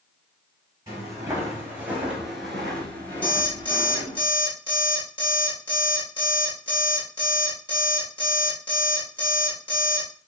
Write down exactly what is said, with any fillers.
(no speech)